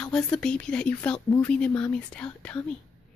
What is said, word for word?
How was the baby that you felt moving in mommy's tummy?